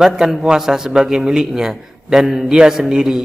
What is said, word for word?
puasa sebagai miliknya dan dia sendiri